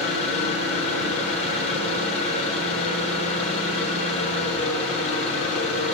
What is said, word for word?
(no speech)